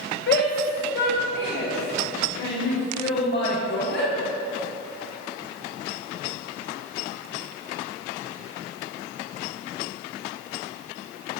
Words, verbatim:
(no speech)